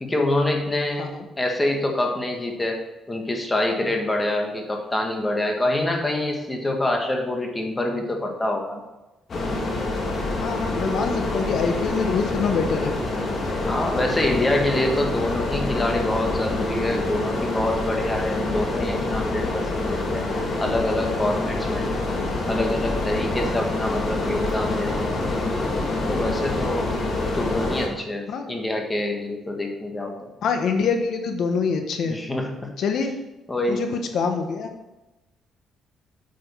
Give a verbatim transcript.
क्योंकि उन्होंने इतने हाँ ऐसे ही तो कप नहीं जीते। उनकी स्ट्राइक रेट बढ़ा, उनकी कप्तानी बढ़ा, कहीं ना कहीं इस चीजों का असर पूरी टीम पर भी तो पड़ता होगा। हाँ हाँ, मैं मान सकता हूँ कि आईपीएल में रोहित शर्मा बेटर है। हाँ वैसे इंडिया के लिए तो दोनों ही खिलाड़ी बहुत जरूरी है, दोनों ही बहुत बढ़िया है, दोनों ही अपना हंड्रेड परसेंट देते हैं अलग अलग फॉर्मेट्स में, अलग अलग तरीके से अपना मतलब योगदान देते हैं। तो वैसे तो दोनों ही अच्छे हैं हाँ इंडिया के लिए तो देखने जाओ हाँ, इंडिया के लिए तो दोनों ही अच्छे हैं। तो। चलिए, वही। मुझे कुछ काम हो गया।